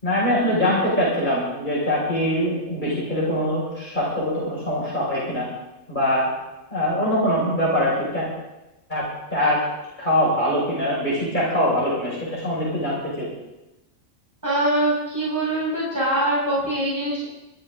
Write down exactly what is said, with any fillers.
না, আমি আসলে জানতে চাচ্ছিলাম যে চা কি বেশি খেলে কোনো স্বাস্থ্যগত কোনো সমস্যা হয় কিনা, বা আহ, অন্য কোনো ব্যাপার আর কি। চা চা- চা খাওয়া ভালো কিনা, বেশি চা খাওয়া ভালো কিনা সেটা সম্বন্ধে একটু জানতে চাই। আহ কি বলুন তো, চা আর কফি এই জিনিস